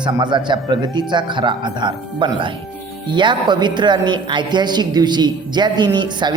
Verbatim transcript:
समाजाच्या प्रगतीचा खरा आधार बनला आहे। या पवित्र आणि ऐतिहासिक दिवशी ज्या दिनी